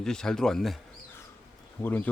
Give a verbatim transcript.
이제 잘 들어왔네. 오른쪽